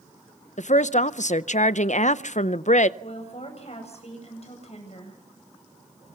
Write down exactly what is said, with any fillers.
The first officer charging aft from the bridge. Oil four calves feet until tender.